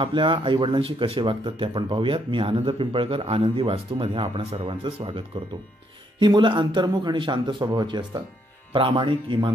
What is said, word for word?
आपल्या आईवडिलांशी कसे वागतात ते आपण पाहूयात। मी आनंद पिंपळकर, आनंदी वास्तूमध्ये आपण सर्वांचं स्वागत करतो। ही मुलं अंतर्मुख आणि शांत स्वभावाची असतात, प्रामाणिक, इमान